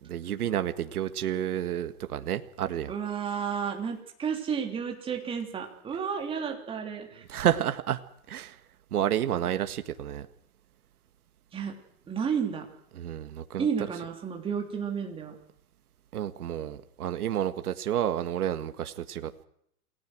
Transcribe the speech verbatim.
で、指舐めて蟯虫とかね、あるやん。うわー、懐かしい蟯虫検査。うわー、嫌だった、あれ。もうあれ今ないらしいけどね。いや、ないんだ。うん、なくいいなっのたからしい。な、その病気の面では。なんかもう、あの、今の子たちは、あの、俺らの昔と違っ